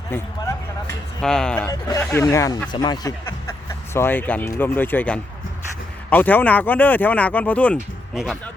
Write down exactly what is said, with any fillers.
นี่ถ้าทีมงานสมาชิกซอยกันร่วมด้วยช่วยกันเอาแถวหนาก่อนเด้อแถวหนาก่อนพ่อทุนนี่ครับ